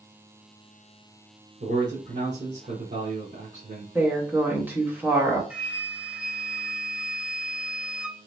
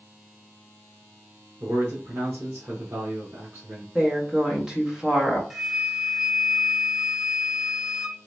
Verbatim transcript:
The words it pronounces have the value of accident. They are going too far.